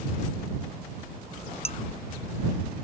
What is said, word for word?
(no speech)